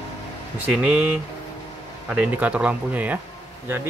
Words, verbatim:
Di sini ada indikator lampunya ya. Jadi